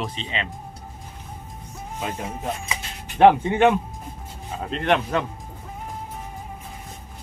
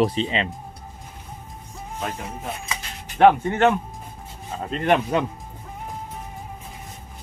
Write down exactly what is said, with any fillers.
C M. Panjang juga. Zam, sini Zam. Ah, sini Zam, Zam.